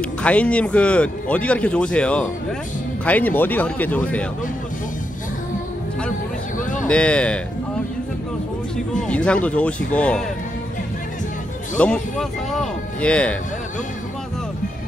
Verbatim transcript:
가인님 그 어디가 그렇게 좋으세요? 네? 가인님 어디가 그렇게 좋으세요? 너무 조, 잘 부르시고요. 네. 아, 인상도 좋으시고. 인상도 좋으시고. 네. 너무, 너무 좋아서. 예. 네, 너무 좋아서.